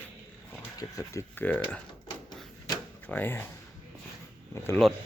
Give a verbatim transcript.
เก็บสติ๊กเกอร์ไว้นี่ก็รถ